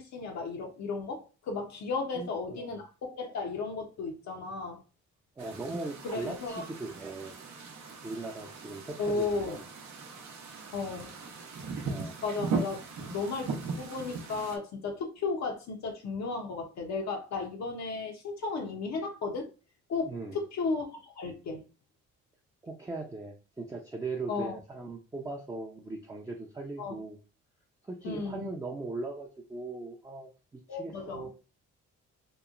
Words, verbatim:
씬이야 막 이런 이런 거? 그 막 기억에서 음. 어디는 안 뽑겠다 이런 것도 있잖아. 어, 너무 갈라치기도 해. 우리나라 지금 세탁이. 어. 어. 맞아, 맞아. 너 말 듣고 보니까 진짜 투표가 진짜 중요한 것 같아. 내가 나 이번에 신청은 이미 해놨거든. 꼭 음. 투표하러 갈게. 꼭 해야 돼. 진짜 제대로 어. 된 사람 뽑아서 우리 경제도 살리고. 어. 솔직히 음. 환율 너무 올라가지고 아 미치겠어. 어, 맞아.